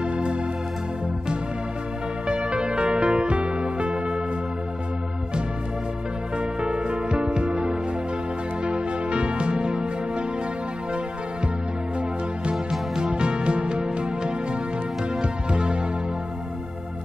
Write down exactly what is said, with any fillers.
(no speech)